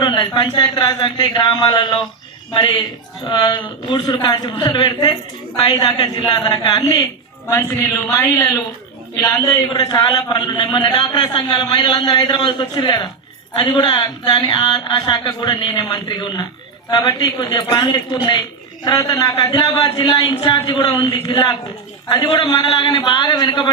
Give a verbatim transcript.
ఉన్నది. పంచాయతీ రాజ్ అంటే గ్రామాలలో మరి ఊడ్చుడు కాంచి మొదలు పెడితే పై దాకా జిల్లా దాకా అన్ని మంచినీళ్ళు, మహిళలు వీళ్ళందరికీ కూడా చాలా పనులు ఉన్నాయి. మొన్న డాక్రా సంఘాల మహిళలందరూ హైదరాబాద్కి వచ్చారు కదా, అది కూడా దాని ఆ శాఖ కూడా నేనే మంత్రిగా ఉన్నా కాబట్టి కొద్దిగా పనులు ఎక్కువ ఉన్నాయి. తర్వాత నాకు ఆదిలాబాద్ జిల్లా ఇన్ఛార్జి కూడా ఉంది జిల్లాకు, అది కూడా మనలాగానే బాగా వెనుకబడి